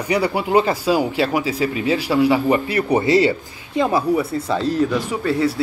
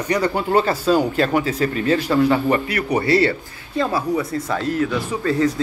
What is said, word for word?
Venda quanto locação, o que acontecer primeiro, estamos na rua Pio Correia, que é uma rua sem saída, super residencial.